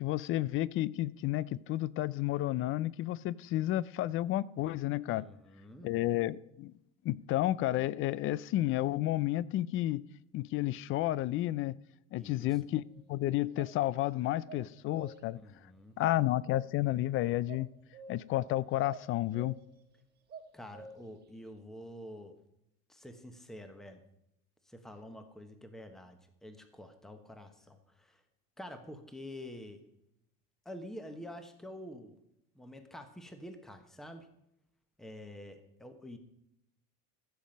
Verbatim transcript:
que você vê que, que, que, né, que tudo está desmoronando e que você precisa fazer alguma coisa, né, cara? Uhum. Então, cara, é, é, é assim, é o momento em que, em que ele chora ali, né? É dizendo Isso. que poderia ter salvado mais pessoas, cara. Uhum. Ah, não, aquela cena ali, velho, é de, é de cortar o coração, viu? Cara, oh, e eu vou ser sincero, velho. Você falou uma coisa que é verdade, é de cortar o coração. Cara, porque ali, ali eu acho que é o momento que a ficha dele cai, sabe? É, é o,